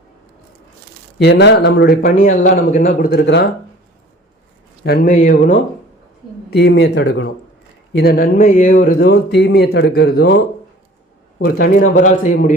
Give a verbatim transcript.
ஏன்னா நம்மளுடைய பணியெல்லாம் நமக்கு என்ன கொடுத்துருக்குறான்? நன்மை ஏவணும், தீமையை தடுக்கணும். இந்த நன்மை ஏவுறதும் தீமையை தடுக்கிறதும் ஒரு தனிநபரால் செய்ய முடியும்.